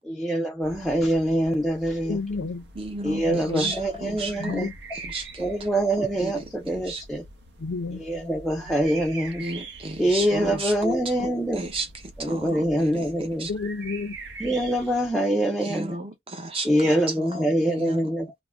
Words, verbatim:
Yelabahayalayandadadaya, Iro Yelabahayalayanda, eskero esketoro es Urvariyakadeshe, Yelabahayalayanda, ere esroskoto Yelabahayalayanda, esketoro ere Urvariyandadadaya, es Yelabahayalayanda, Iro askatoro Yelabahayalayanda, iaro